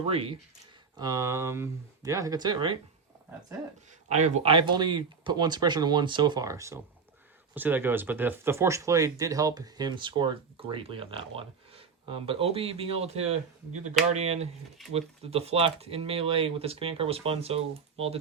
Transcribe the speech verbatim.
three. Um, yeah, I think that's it, right? That's it. I have I've only put one suppression on one so far, so we'll see how that goes. But the the force play did help him score greatly on that one. Um, but Obi being able to do the Guardian with the deflect in melee with this command card was fun, so multi